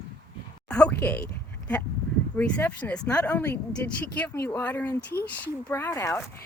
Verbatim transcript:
Okay, that receptionist, not only did she give me water and tea, she brought out